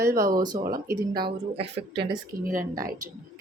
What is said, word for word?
Twelve അവേഴ്സോളം ഇതിൻ്റെ ആ ഒരു എഫക്റ്റ് എൻ്റെ സ്കിന്നിൽ ഉണ്ടായിട്ടുണ്ട്.